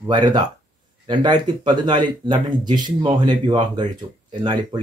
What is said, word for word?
വരദ രണ്ടായിരത്തി പതിനാലിൽ നടൻ ജിഷിൻ മോഹനെ വിവാഹം കഴിച്ചു. എന്നാൽ ഇപ്പോൾ